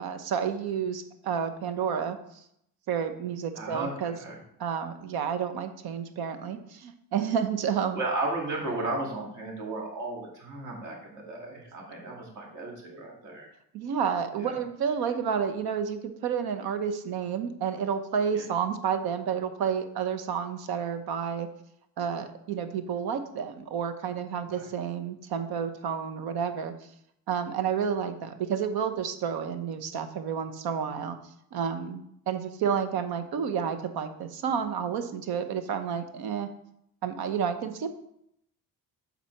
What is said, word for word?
Uh, so I use, uh, Pandora for music still 'cause, Okay. um, yeah, I don't like change apparently, and, um Well, I remember when I was on Pandora all the time back in the day. I mean, that was my go-to right there. Yeah, what I Yeah. really like about it, you know, is you could put in an artist's name and it'll play Yeah. songs by them, but it'll play other songs that are by, uh, you know, people like them or kind of have the Right. same tempo, tone, or whatever, um, and I really like that because it will just throw in new stuff every once in a while, um, and if I feel like I'm like, "Ooh, yeah, I could like this song," I'll listen to it, but if I'm like, "Eh," I'm I you know, I can skip